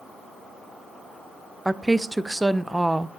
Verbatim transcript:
Our pace took sudden awe.